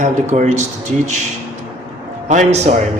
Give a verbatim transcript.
have the courage to teach. I'm sorry,